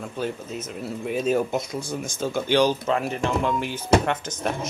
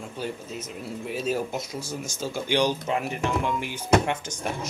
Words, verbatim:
blue, but these are in really old bottles and they've still got the old branding on when we used to be Crafter Stash.